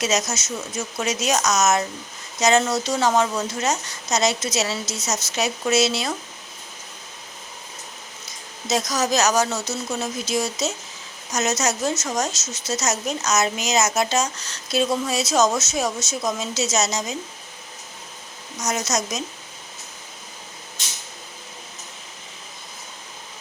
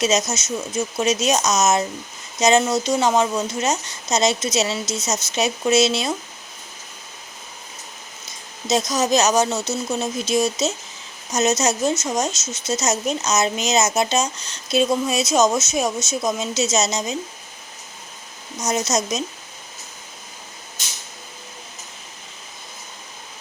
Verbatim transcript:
দেখা সুযোগ করে দিও। আর যারা নতুন আমার বন্ধুরা তারা একটু চ্যানেলটি সাবস্ক্রাইব করে নিও। দেখা হবে আবার নতুন কোনো ভিডিওতে। ভালো থাকবেন সবাই, সুস্থ থাকবেন। আর মেয়ের আঁকাটা কীরকম হয়েছে অবশ্যই অবশ্যই কমেন্টে জানাবেন। ভালো থাকবেন।